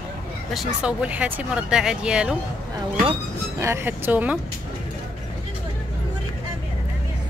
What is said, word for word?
باش نصاوبوا الحاتم الرضاعه ديالو. ها هو ها الثومه